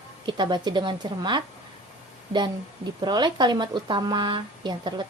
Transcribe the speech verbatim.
kita baca dengan cermat dan diperoleh kalimat utama yang terletak